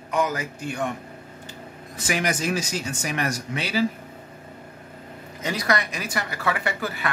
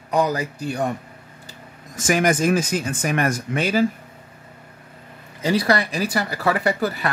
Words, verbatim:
all like the um, same as Ignicy and same as Maiden. Any kind, anytime a card effect would have